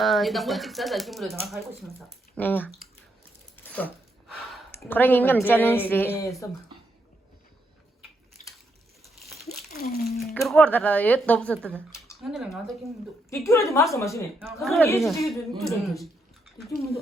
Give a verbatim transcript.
어, 일단 물찍 싸자 김으로 내가 갈고 싶어서. 네. Kurang ingam channel sih. Kerukor dah, ya top satu dah. Mana yang ada kim tu? Kikir aja masa macam ni. Kalau dia sih dia tu tu tu. Kim tu.